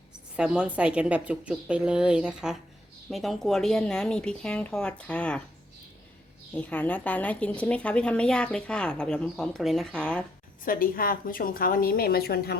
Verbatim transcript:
แซลมอนใส่กันแบบจุกๆไปเลยนะคะไม่ต้องกลัวเลี่ยนนะมีพริกแห้งทอดค่ะนี่ค่ะหน้าตาน่ากินใช่ไหมคะวิธีทำไม่ยากเลยค่ะเราไปทำพร้อมๆกันเลยนะคะสวัสดีค่ะคุณผู้ชมคะวันนี้เมย์มาชวนท